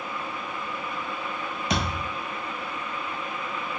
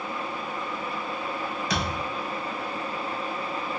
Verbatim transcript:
(no speech)